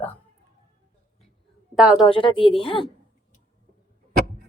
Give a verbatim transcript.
দাও দাও যেটা দিয়ে দিই। হ্যাঁ